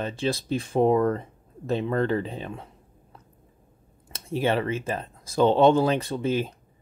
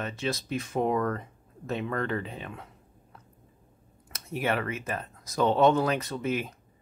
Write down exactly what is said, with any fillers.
uh, just before they murdered him. You got to read that. So all the links will be